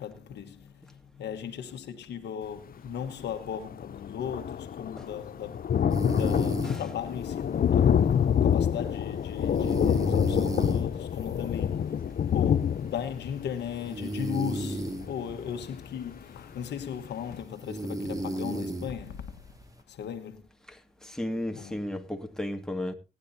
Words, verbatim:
por isso. É, a gente é suscetível não só à boa vontade dos outros, como da, da, da, do trabalho em si, da capacidade de, de, de realização dos outros, como também pô, da, de internet, de luz. Pô, eu, eu sinto que, eu não sei se eu vou falar um tempo atrás, teve aquele apagão na Espanha, você lembra? Sim, sim, há pouco tempo, né?